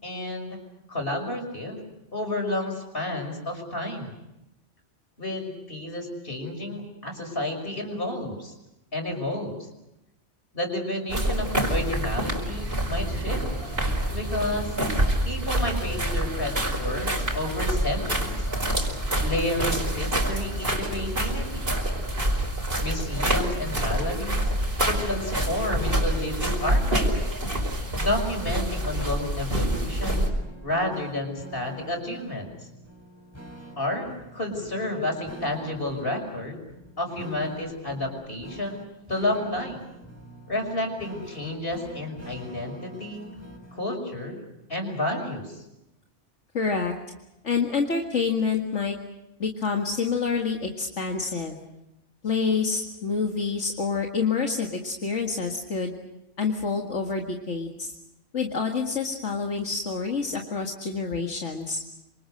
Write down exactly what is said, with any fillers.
and collaborative over long spans of time, with thesis changing as society evolves and evolves. The definition of originality might shift because people might reinterpret works over centuries, layering history into creativity. Museums and galleries could transform into living archives, documenting ongoing evolution rather than static achievements. Art could serve as a tangible record of humanity's adaptation to long life, reflecting changes in identity, culture, and values. Correct. And entertainment might become similarly expansive. Plays, movies, or immersive experiences could unfold over decades, with audiences following stories across generations.